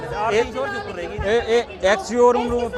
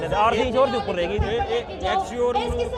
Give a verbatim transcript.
ਆਠ ਦੀ ਇੰਸ਼ੋਰ ਦੇ ਉੱਪਰ ਰਹੇਗੀ ਇਹ ਐਕਸੀਓਰ ਮੈਨੂੰ